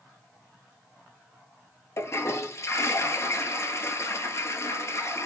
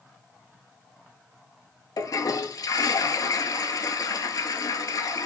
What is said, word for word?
(no speech)